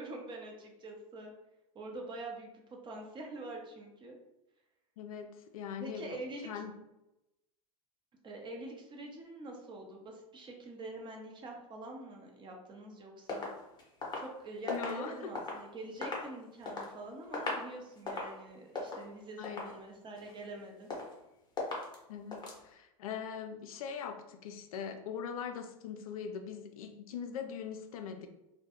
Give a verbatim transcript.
ben açıkçası. Orada bayağı büyük bir potansiyel var çünkü. Evet, Peki yani bu evlilik kend eee, evlilik sürecin nasıl oldu? Basit bir şekilde hemen nikâh falan mı yaptınız yoksa çok, eee, yani Ya söyledin aslında gelecektin nikâhına falan ama biliyorsun yani, işte, vize Aynen. süreci vs. gelemedi. Evet. Eee, şey yaptık işte, o aralar da sıkıntılıydı. Biz i ikimiz de düğün istemedik.